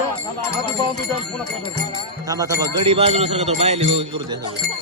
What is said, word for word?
थांबा थांबा गडी बाजूला सर बाहेर करू द्या.